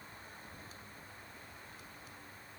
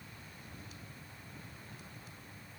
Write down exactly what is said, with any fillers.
(no speech)